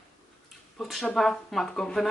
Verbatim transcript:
Potrzeba, matko,